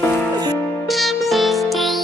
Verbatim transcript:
(no speech)